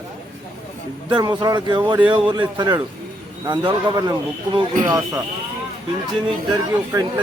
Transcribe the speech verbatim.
ఇద్దరు ముసలాళ్ళకి ఎవడు ఏ ఊర్లో ఇస్తలేడు. అందువల్ల కాబట్టి నేను ముక్కు ముక్కు రాస్తా. పింఛని ఇద్దరికి ఒక్క ఇంట్లో